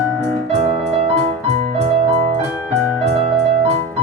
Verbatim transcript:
(no speech)